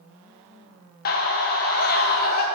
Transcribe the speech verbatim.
(no speech)